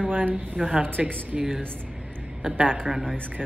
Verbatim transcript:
Everyone, you'll have to excuse the background noise because